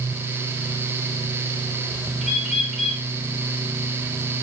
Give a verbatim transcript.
(no speech)